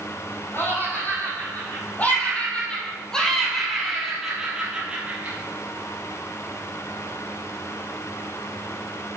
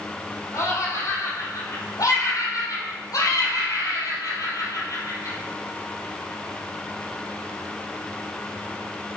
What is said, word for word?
(no speech)